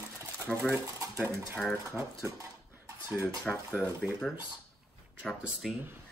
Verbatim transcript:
Cover it the entire cup to, to trap the vapors, trap the steam.